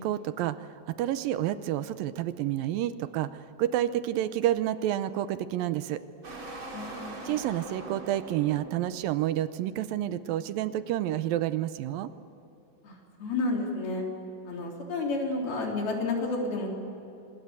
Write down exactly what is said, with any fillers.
こうとか、新しいおやつを外で食べてみないとか、具体的で気軽な提案が効果的なんです。小さな成功体験や楽しい思い出を積み重ねると自然と興味が広がりますよ。あ、そうなんですね。あの、外に出るのが苦手な家族でも